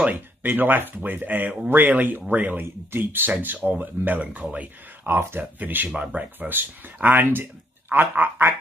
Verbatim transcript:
been left with a really, really deep sense of melancholy after finishing my breakfast. And I, I,